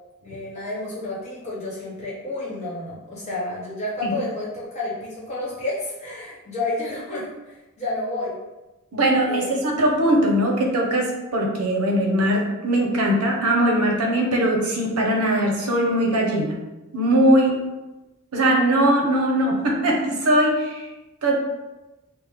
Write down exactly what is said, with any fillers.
Eh, nademos un ratico, yo siempre, uy, no, no, no. O sea, yo ya cuando Sí. dejo de tocar el piso con los pies, yo ahí ya no, ya no voy. Bueno, ese es otro punto, ¿no? Que tocas porque, bueno, el mar me encanta, amo el mar también, pero sí, para nadar soy muy gallina, muy, o sea, no, no, no, soy to-